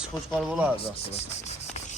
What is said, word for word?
Xoş qalb olardı.